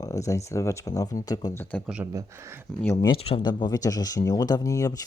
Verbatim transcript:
zainstalować ponownie tylko dlatego, żeby ją mieć, prawda, bo wiecie, że się nie uda w niej robić